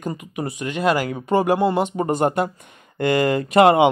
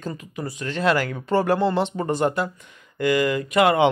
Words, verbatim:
yakın tuttuğunuz sürece herhangi bir problem olmaz. Burada zaten e, kar al